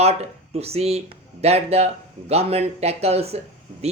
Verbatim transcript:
to see that the government tackles